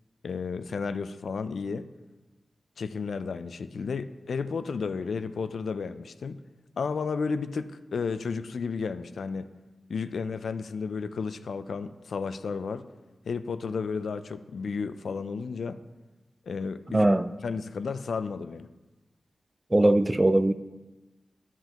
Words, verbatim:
Ee, senaryosu falan iyi. Çekimler de aynı şekilde. Harry Potter da öyle. Harry Potter'ı da beğenmiştim. Ama bana böyle bir tık e, çocuksu gibi gelmişti. Hani Yüzüklerin Efendisi'nde böyle kılıç kalkan savaşlar var. Harry Potter'da böyle daha çok büyü falan olunca e, Yüzüklerin Ha, Efendisi kadar sarmadı beni. olabilir olabilir.